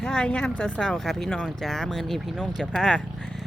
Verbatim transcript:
ท่ายามเศร้าๆค่ะพี่น้องจ้าเมื่อนี้พี่น้องจะพา